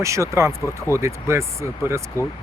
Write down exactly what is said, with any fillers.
Що транспорт ходить без перешкод.